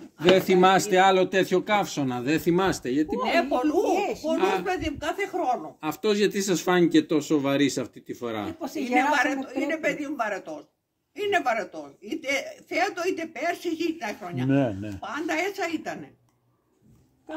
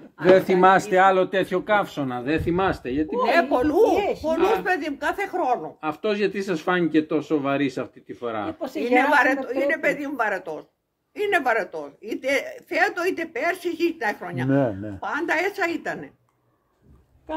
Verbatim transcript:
Δεν θυμάστε άλλο τέτοιο καύσωνα, δεν θυμάστε? Γιατί... Ναι, πολλούς, πολλούς παιδί μου, κάθε χρόνο. Αυτός γιατί σας φάνηκε τόσο βαρύς αυτή τη φορά? Είναι, βαρετό, είναι παιδί μου βαρετός. Είναι βαρετός. Είτε φέτο είτε πέρσι είτε χρόνια. Ναι, ναι. Πάντα έτσι ήτανε.